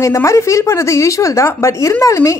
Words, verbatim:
இந்த மாதிரி ஃபீல் பண்றது யூசுவல் தான். பட் இருந்தாலுமே